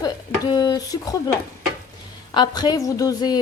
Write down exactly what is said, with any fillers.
de sucre blanc. Après, vous dosez